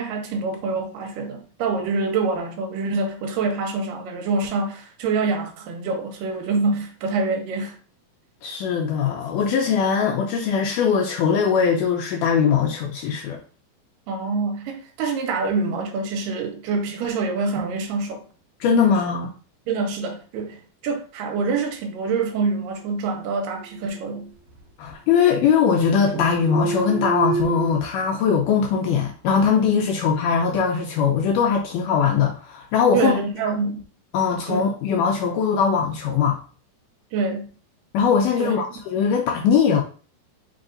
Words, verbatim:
还挺多朋友滑雪的，但我就觉得对我来说，我就觉得我特别怕受伤，感觉这种伤就要养很久，所以我就不太愿意。是的，我之前我之前试过的球类，我也就是打羽毛球，其实。哦，哎，但是你打了羽毛球，其实就是皮克球也会很容易上手。真的吗？真的是的，就就还我认识挺多，就是从羽毛球转到打皮克球的。因为因为我觉得打羽毛球跟打网球它会有共同点，然后他们第一个是球拍，然后第二个是球，我觉得都还挺好玩的。然后我后对，这样，嗯从对羽毛球过渡到网球嘛，对，然后我现在觉得网就球有点打腻了。